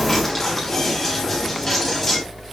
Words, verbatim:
(no speech)